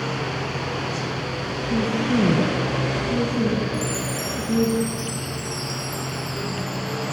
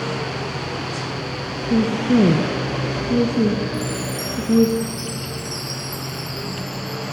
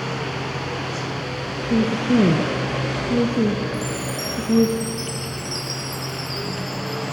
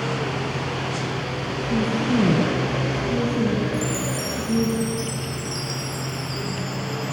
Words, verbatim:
Hmm.